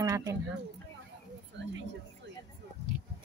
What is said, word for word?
natin ha.